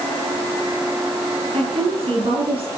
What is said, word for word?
Activity bonus.